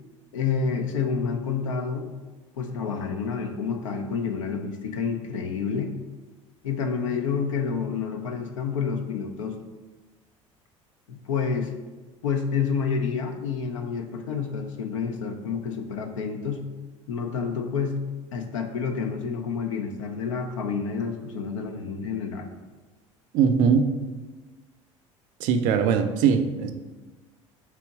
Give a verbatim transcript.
Eh, según me han contado, pues trabajar en un avión como tal conlleva una logística increíble. Y también me dijo que lo, no lo parezcan, pues los pilotos, pues, pues en su mayoría y en la mayor parte de los casos siempre han estado como que súper atentos, no tanto pues a estar piloteando, sino como el bienestar de la cabina y de las personas del avión en general. Ujú. Sí, claro, bueno, sí.